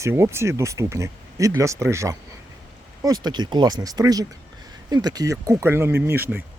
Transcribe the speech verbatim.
Ці опції доступні і для стрижа. Ось такий класний стрижик. Він такий як кукольно-мімішний.